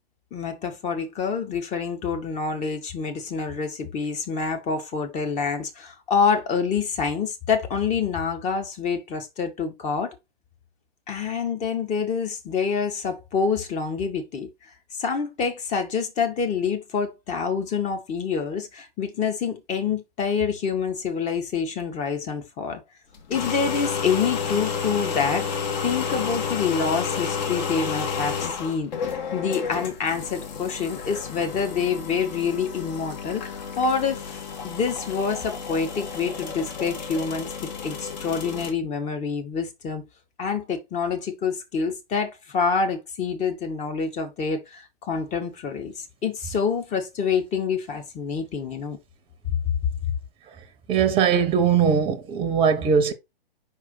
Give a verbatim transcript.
Metaphorical, referring to knowledge, medicinal recipes, map of fertile lands, or early signs that only Nagas were trusted to guard. And then there is their supposed longevity. Some texts suggest that they lived for thousands of years, witnessing entire human civilization rise and fall. If there is any truth to that, think about the lost history they might have seen. The unanswered question is whether they were really immortal or if this was a poetic way to describe humans with extraordinary memory, wisdom, and technological skills that far exceeded the knowledge of their contemporaries. It's so frustratingly fascinating, you know. Yes, I do know what you say.